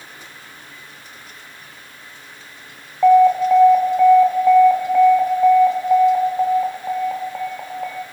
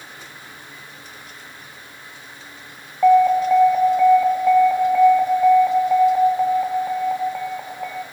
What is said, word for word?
(no speech)